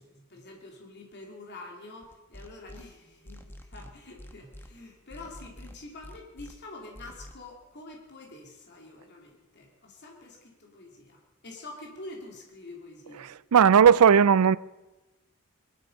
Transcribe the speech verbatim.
per esempio sull'iperuranio, e allora però sì, principalmente diciamo che nasco come poetessa io, veramente ho sempre scritto poesia, e so che pure tu scrivi poesia. Ma non lo so, io non, non